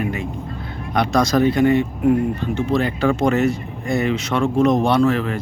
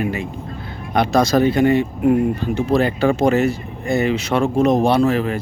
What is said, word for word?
নেই। আর তাছাড়া এখানে দুপুর একটার পরে সড়কগুলো ওয়ান ওয়ে হয়ে